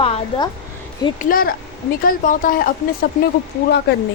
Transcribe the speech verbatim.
बाद हिटलर निकल पड़ता है अपने सपने को पूरा करने।